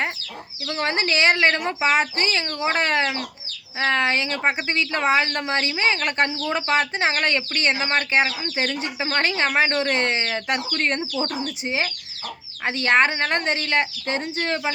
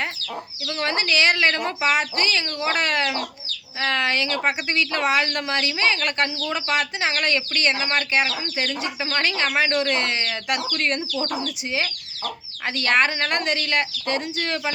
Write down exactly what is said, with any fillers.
இவங்க வந்து நேரில் இடமோ பார்த்து எங்கள் கூட எங்கள் பக்கத்து வீட்டில் வாழ்ந்த மாதிரியுமே எங்களை கண் கூட பார்த்து நாங்களாம் எப்படி எந்த மாதிரி கேரக்டர்னு தெரிஞ்சுக்கிட்ட மாதிரி எங்கள் அம்மாண்ட ஒரு தற்குறி வந்து போட்டிருந்துச்சு. அது யாருன்னாலும் தெரியல, தெரிஞ்சு பண்ண